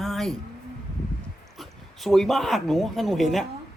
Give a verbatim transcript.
ใช่สวยมากหนูถ้าหนูเห็นเนี่ย